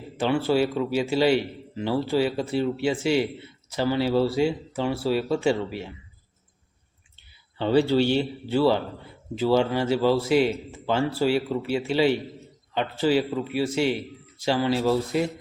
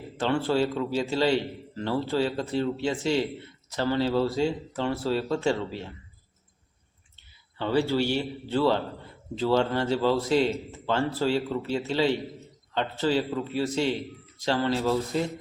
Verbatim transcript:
ત્રણસો એક રૂપિયાથી લઈ નવસો એકત્રીસ રૂપિયા છે, સામાન્ય ભાવ છે ત્રણસો એકોતેર રૂપિયા। હવે જોઈએ જુવાર। જુવારના જે ભાવ છે પાંચસો એક રૂપિયાથી લઈ આઠસો એક રૂપિયો છે, સામાન્ય ભાવ છે